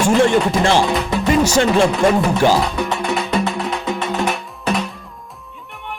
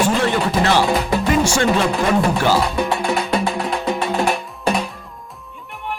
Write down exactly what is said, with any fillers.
July ఒకటిన పెన్షన్ల పండుగ.